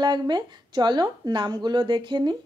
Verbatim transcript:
লাগবে। চলো নামগুলো দেখে নিই।